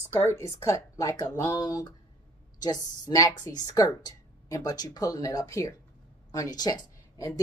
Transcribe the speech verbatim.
skirt is cut like a long, just maxi skirt, and but you pulling it up here on your chest. And